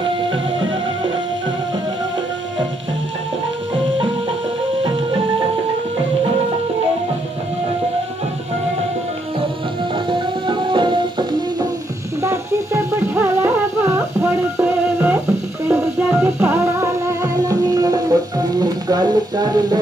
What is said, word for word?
गल कर ले।